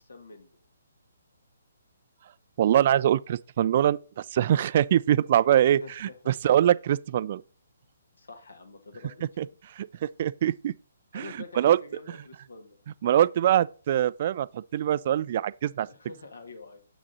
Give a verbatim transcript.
سمني. والله انا عايز اقول كريستوفر نولان بس انا خايف يطلع بقى ايه. بس اقول لك كريستوفر نولان. صح يا عم، فاضل لك انت. ايه ما الفكره انا انك قلت جبت كريستوفر نولان؟ ما انا قلت بقى هت... فاهم، هتحط لي بقى سؤال يعجزني عشان تكسب. ايوه ايوه.